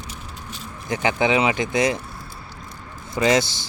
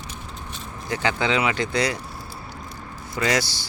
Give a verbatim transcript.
যে কাতারের মাটিতে ফ্রেশ